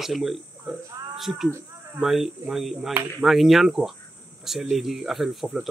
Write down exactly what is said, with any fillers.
c'est mooy surtout maa ngi maa ngi maa ngi maa ngi ñaan quoi parce que léegi affaire bi foofu la